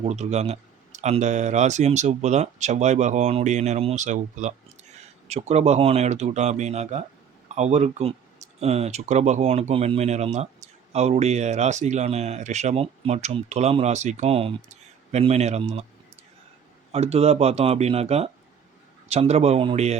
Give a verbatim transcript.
கொடுத்துருக்காங்க. அந்த ராசியும் சிவப்பு தான், செவ்வாய் பகவானுடைய நிறமும் சிவப்பு தான். சுக்கிர பகவானை எடுத்துக்கிட்டோம் அப்படின்னாக்கா அவருக்கும் சுக்கிர பகவானுக்கும் வெண்மை நிறம் தான். அவருடைய ராசிகளான ரிஷபம் மற்றும் துலாம் ராசிக்கும் வெண்மை நிறம் தான். அடுத்ததாக பார்த்தோம் அப்படின்னாக்கா சந்திர பகவானுடைய